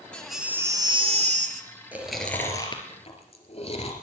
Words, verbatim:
(no speech)